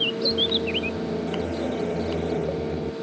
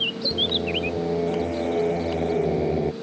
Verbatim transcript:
(no speech)